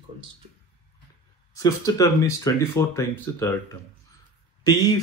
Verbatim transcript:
equals to. Fifth term is twenty-four times the third term. T